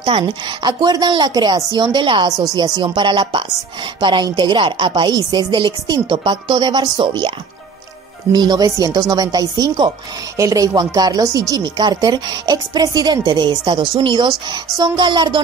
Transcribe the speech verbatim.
OTAN acuerdan la creación de la Asociación para la Paz, para integrar a países del extinto Pacto de Varsovia. mil novecientos noventa y cinco. El rey Juan Carlos y Jimmy Carter, expresidente de Estados Unidos, son galardonados